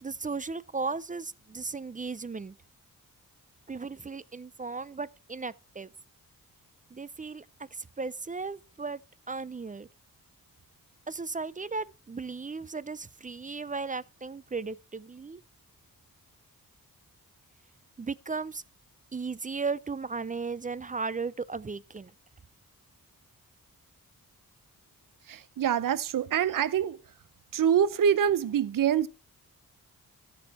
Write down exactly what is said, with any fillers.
The social cost is disengagement. People feel informed but inactive. They feel expressive but unheard. A society that believes it is free while acting predictably becomes easier to manage and harder to awaken. Yeah, that's true. And I think true freedoms begins